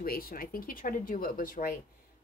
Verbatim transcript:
situation. I think he tried to do what was right.